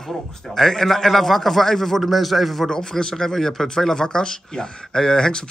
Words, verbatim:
vooropgesteld. Hey, en en La Vaca, voor even voor de mensen, even voor de opfrisser. Je hebt twee La Vacas. Ja. Uh, Henk